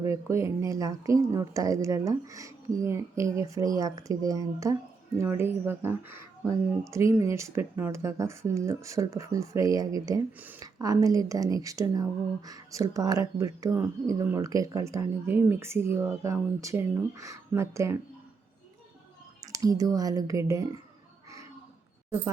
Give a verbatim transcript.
ಬೇಕು ಎಣ್ಣೆಲಿ ಹಾಕಿ ನೋಡ್ತಾ ಇದ್ರಲ್ಲ ಹೇಗೆ ಫ್ರೈ ಆಗ್ತಿದೆ ಅಂತ ನೋಡಿ. ಇವಾಗ ಒಂದು ತ್ರೀ ಮಿನಿಟ್ಸ್ ಬಿಟ್ಟು ನೋಡಿದಾಗ ಫುಲ್ಲು ಸ್ವಲ್ಪ ಫುಲ್ ಫ್ರೈ ಆಗಿದೆ. ಆಮೇಲಿದ್ದ ನೆಕ್ಸ್ಟು ನಾವು ಸ್ವಲ್ಪ ಆರಕ್ಕೆ ಬಿಟ್ಟು ಇದು ಮೊಳಕೆ ಕಾಳು ತಗೊಂಡಿದ್ವಿ. ಮಿಕ್ಸಿಗೆ ಇವಾಗ ಹುಣಸೆಹಣ್ಣು ಮತ್ತು ಇದು ಆಲೂಗೆಡ್ಡೆ ಸ್ವಲ್ಪ